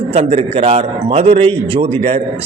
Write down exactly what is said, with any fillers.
தந்திருக்கிறார் மதுரை ஜோதிடர்